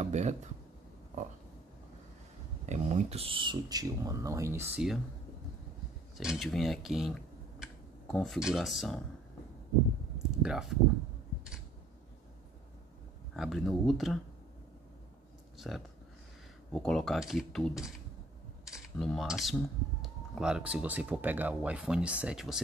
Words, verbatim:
aberto, ó, é muito sutil, mano, não reinicia. Se a gente vem aqui em configuração, gráfico, abre no Ultra, certo? Vou colocar aqui tudo no máximo. Claro que se você for pegar o iPhone sete, você